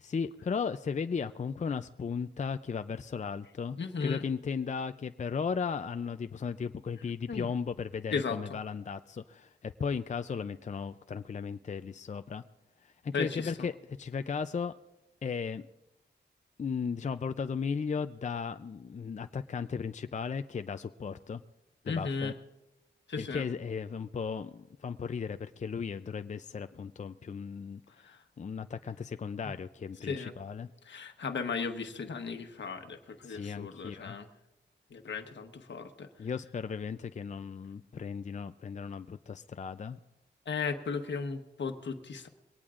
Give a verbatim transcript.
Sì, però se vedi ha comunque una spunta che va verso l'alto. Credo che Mhm. intenda che per ora hanno tipo, sono tipo con i piedi di Mm. piombo per vedere come va Esatto. l'andazzo e poi in caso lo mettono tranquillamente lì sopra. Anche Eh, ci perché, sta. perché se ci fai caso è mh, diciamo valutato meglio da mh, attaccante principale che da supporto, le buffer. Mhm. Sì, Il sì. che è un po', fa un po' ridere perché lui dovrebbe essere appunto più un, un attaccante secondario che un Sì. principale. Vabbè, ma io ho visto i danni che fa ed è qualcosa di Sì, assurdo, cioè, anch'io. è veramente tanto forte. Io spero veramente che non prendino, prendano una brutta strada. È quello che un po' tutti stanno